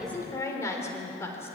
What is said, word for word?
Is it very nice when you participate?